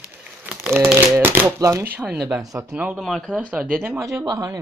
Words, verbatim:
e, toplanmış halinde ben satın aldım arkadaşlar. Dedim acaba hani